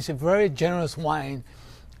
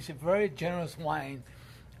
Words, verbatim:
It's a very generous wine.